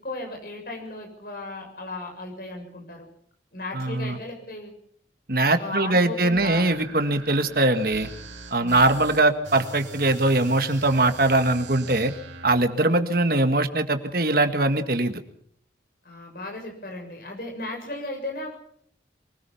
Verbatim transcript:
ఎక్కువ ఎవ ఏ టైంలో ఎక్కువ అలా అయితాయనుకుంటారు? నేచురల్‌గా ఆ! అయితే లేకపోతే నేచురల్‌గా అయితేనే ఆలోచనగా ఇవి కొన్ని తెలుస్తాయండి. ఆహ్, నార్మల్‌గా పర్ఫెక్ట్‌గా ఏదో ఎమోషన్‌తో మాట్లాడాలనుకుంటే, ఆళ్ళిద్దరి మధ్యన ఉన్న ఎమోషనే తప్పితే ఇలాంటివన్నీ తెలీదు. ఆ! బాగా చెప్పారండి. అదే నేచురల్‌గా అయితేనే